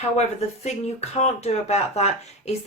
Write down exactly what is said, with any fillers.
However, the thing you can't do about that is